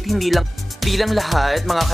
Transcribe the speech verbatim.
hindi lang, hindi lang lahat mga